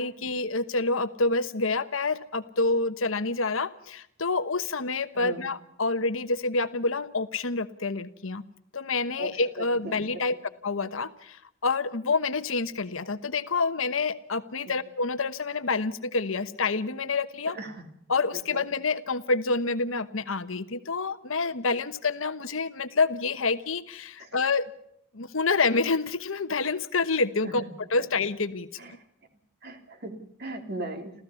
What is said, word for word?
कि अ, चलो अब तो बस गया पैर, अब तो चला नहीं जा रहा। तो उस समय पर मैं हुँ। ऑलरेडी जैसे भी आपने बोला ऑप्शन रखते हैं लड़कियाँ, तो मैंने ऑप्शन एक अ, रखते हैं, बेली टाइप बिल्कुल। रखा हुआ था और वो मैंने चेंज कर लिया था। तो देखो मैंने अपनी तरफ दोनों तरफ से मैंने बैलेंस भी कर लिया, स्टाइल भी मैंने रख लिया और उसके बाद बिल्कुल। मैंने कम्फर्ट ज़ोन में भी मैं अपने आ गई थी। तो मैं बैलेंस करना मुझे मतलब ये है कि अ, हुनर है मेरे अंदर कि मैं बैलेंस कर लेती हूँ कम्फर्ट और स्टाइल के बीच में। नाइस।